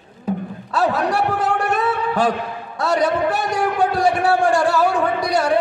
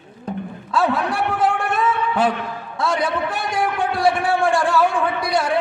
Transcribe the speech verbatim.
ಆ ಹೊನ್ನಪ್ಪ ಗೌಡಗ ರೇವಕ್ಕ ದೇವಿ ಕೊಟ್ಟು ಲಗ್ನ ಮಾಡ್ಯಾರ ಅವ್ರು ಹೊಂಟಿದ್ದಾರೆ.